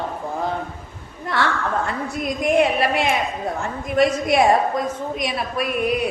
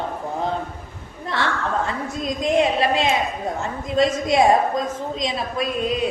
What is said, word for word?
அப்போ நான் அவன் அஞ்சு இதே எல்லாமே இந்த அஞ்சு வயசுலயே போய் சூரியனை போய்